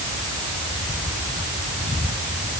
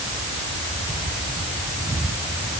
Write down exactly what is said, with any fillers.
(no speech)